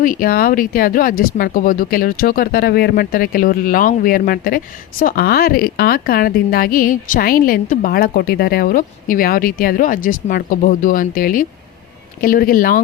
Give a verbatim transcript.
ಯಾವ ರೀತಿ ಆದರೂ ಅಡ್ಜಸ್ಟ್ ಮಾಡ್ಕೋಬೋದು. ಕೆಲವರು ಚೋಕರ್ ಥರ ವೇರ್ ಮಾಡ್ತಾರೆ, ಕೆಲವರು ಲಾಂಗ್ ವೇರ್ ಮಾಡ್ತಾರೆ. ಸೊ ಆ ಆ ಕಾರಣದಿಂದಾಗಿ ಚೈನ್ ಲೆಂತ್ ಭಾಳ ಕೊಟ್ಟಿದ್ದಾರೆ ಅವರು. ನೀವು ಯಾವ ರೀತಿ ಆದರೂ ಅಡ್ಜಸ್ಟ್ ಮಾಡ್ಕೋಬಹುದು ಅಂತೇಳಿ. ಕೆಲವರಿಗೆ ಲಾಂಗ್